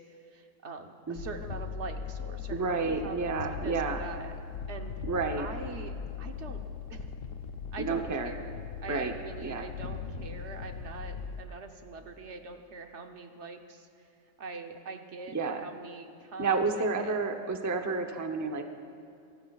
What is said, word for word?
um, a certain amount of likes or a certain amount of Right, comments yeah, or this or yeah, that. And right. I I don't I You don't don't care. care. I, I Right, really yeah. I don't care. I'm not I'm not a celebrity. I don't care how many likes I I get or Yeah. how many Now, comments was I there get. ever was there ever a time in your life